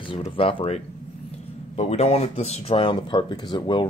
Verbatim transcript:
because it would evaporate. But we don't want this to dry on the part because it will